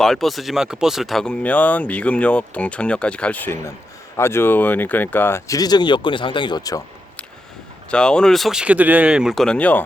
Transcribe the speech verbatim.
마을버스지만 그 버스를 타면 미금역, 동천역까지 갈 수 있는 아주 그러니까 지리적인 여건이 상당히 좋죠. 자, 오늘 소개시켜드릴 물건은요,